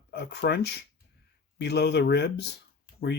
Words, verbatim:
a crunch below the ribs where